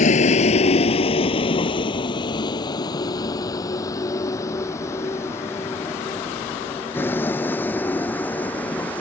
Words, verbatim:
(no speech)